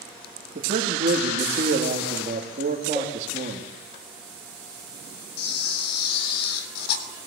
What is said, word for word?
The present bridge was materialized at about four o'clock this morning.